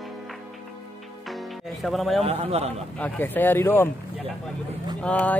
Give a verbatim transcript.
Siapa namanya Om? Anwar, Anwar. Oke, saya Ridho Om. Ya. Uh,